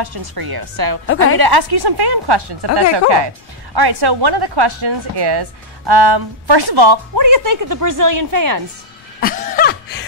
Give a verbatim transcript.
questions for you. So okay. I'm going to ask you some fan questions, if okay, that's okay. Cool. All right, so one of the questions is, um, first of all, what do you think of the Brazilian fans?